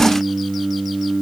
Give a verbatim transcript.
(no speech)